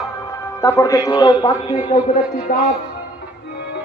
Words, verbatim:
তারপর দেখছি কেউ বাক্যে, কেউ দেখছি দাঁত,